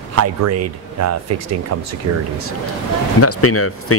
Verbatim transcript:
high-grade uh, fixed income securities. And that's been a theme